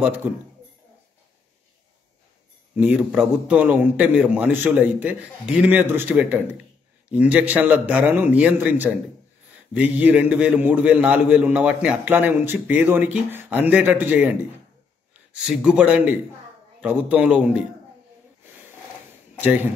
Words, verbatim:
బతుకులు. మీరు ప్రభుత్వంలో ఉంటే, మీరు మనుషులు అయితే దీని మీద దృష్టి పెట్టండి. ఇంజెక్షన్ల ధరను నియంత్రించండి. వెయ్యి రెండు వేలు మూడు వేలు నాలుగు వేలు ఉన్న వాటిని అట్లానే ఉంచి పేదోనికి అందేటట్టు చేయండి. సిగ్గుపడండి ప్రభుత్వంలో ఉండి. జై హింద్.